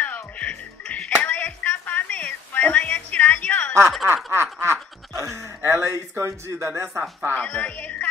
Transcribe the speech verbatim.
Não. Ela ia escapar mesmo. Ela ia tirar a aliança. Ela é escondida, né, safada? Ela ia